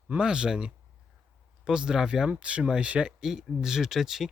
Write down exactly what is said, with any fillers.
marzeń. Pozdrawiam, trzymaj się i życzę Ci